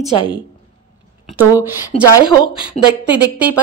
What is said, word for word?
চাই। তো যাই হোক, দেখতে দেখতেই